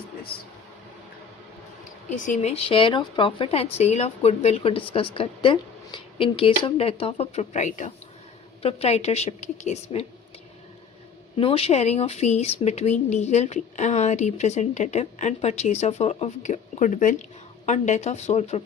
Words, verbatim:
Business. इसी में share of profit and cell of goodwill को डिस्कस करते हैं in case of death of a proprietor, proprietorship के केस में। No sharing of fees between legal representative and purchase of of goodwill on death of soul